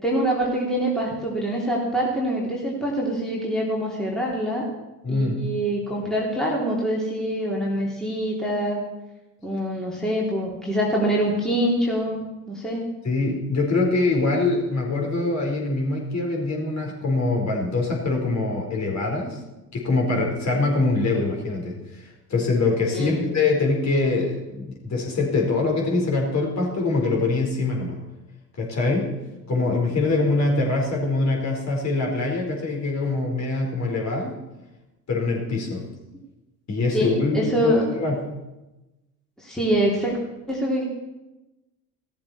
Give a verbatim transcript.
tengo una parte que tiene pasto, pero en esa parte no me crece el pasto, entonces yo quería como cerrarla Mm, y comprar, claro, como tú decís, unas mesitas, un, no sé, pues, quizás hasta poner un quincho, no sé. sí, yo creo que igual, me acuerdo ahí en el mismo IKEA vendían unas como baldosas, pero como elevadas, que es como para, se arma como un Lego, imagínate. Entonces lo que sí, en vez Mm, de tener que deshacerte de todo lo que tenías, sacar todo el pasto, como que lo ponía encima nomás, ¿cachai? Como, imagínate como una terraza, como de una casa así en la playa, ¿cachai? Que queda como media como elevada, pero en el piso. Y eso sí, igual lo voy a eso, probar. sí, exacto, eso que